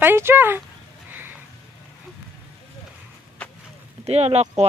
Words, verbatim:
tay ra tí là lọt quả.